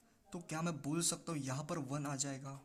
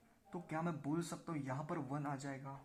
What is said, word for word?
तो क्या मैं बोल सकता हूँ यहाँ पर वन आ जाएगा?